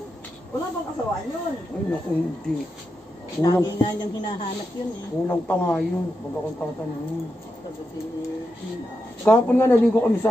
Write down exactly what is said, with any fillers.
Wala bang asawaan yun? Ay, naku, hindi. Unang, lagi nga niyang hinahanap yun eh. Unang pa nga yun, baga kong tatanungin. Kahapon nga naligo kami sa